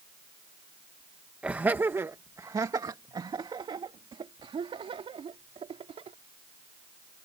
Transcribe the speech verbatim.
(no speech)